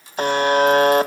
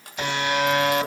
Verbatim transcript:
(no speech)